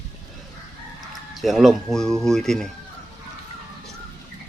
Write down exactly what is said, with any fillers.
เสียงลมหุยหุยที่นี่